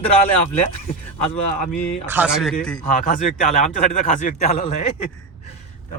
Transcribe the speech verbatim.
आलाय आपल्या आज आम्ही खास व्यक्ती हा खास व्यक्ती आलाय आमच्यासाठी तर खास व्यक्ती आलेला आहे.